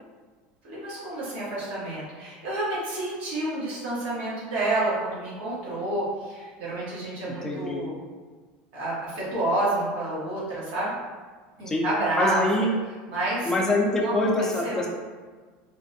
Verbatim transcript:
Falei: "Mas como assim afastamento?". Eu realmente senti um distanciamento dela quando me encontrou. Geralmente a gente é muito Entendi. a afetuosa uma com a outra, sabe. A gente tá Sim, mas bravo, aí mas mas aí não depois dessa aconteceu. dessa